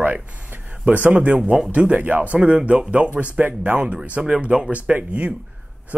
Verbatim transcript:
right? But some of them won't do that, y'all. Some of them don't, don't respect boundaries. Some of them don't respect you.